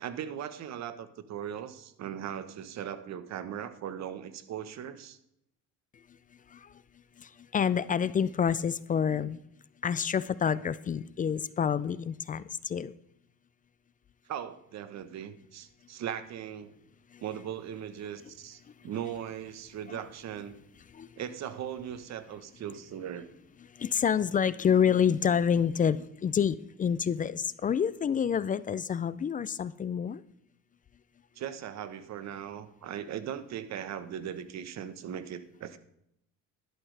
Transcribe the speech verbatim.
I've been watching a lot of tutorials on how to set up your camera for long exposures. And the editing process for astrophotography is probably intense too. Oh, definitely. S- Slacking, multiple images, noise reduction. It's a whole new set of skills to learn. It sounds like you're really diving deep, deep into this. Are you thinking of it as a hobby or something more? Just a hobby for now. I, I don't think I have the dedication to make it a